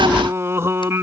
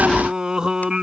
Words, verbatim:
Oh,